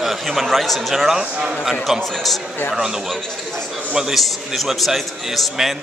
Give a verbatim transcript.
uh, human rights in general okay. and conflicts yeah. around the world. Well, this, this website is meant